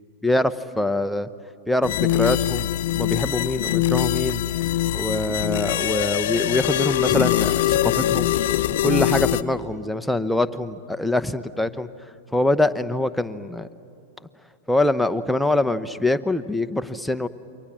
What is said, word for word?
بيعرف آه، بيعرف ذكرياتهم، هما بيحبوا مين وبيكرهوا مين، و... و... وبي- وياخد منهم مثلا ثقافتهم، كل حاجة في دماغهم، زي مثلا لغتهم، الاكسنت بتاعتهم. فهو بدأ ان هو كان، فهو لما، وكمان هو لما مش بياكل بيكبر في السن